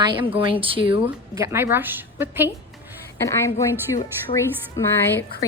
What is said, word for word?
I am going to get my brush with paint and I am going to trace my cream